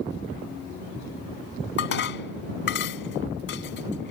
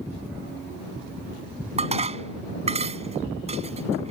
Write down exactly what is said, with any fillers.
(no speech)